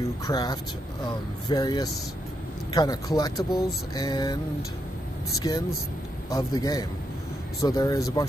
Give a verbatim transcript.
to craft um, various kind of collectibles and skins of the game. So there is a bunch